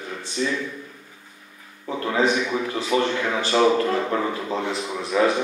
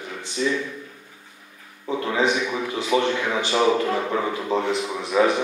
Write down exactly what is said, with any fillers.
от онези, които сложиха началото на първото българско възраждане.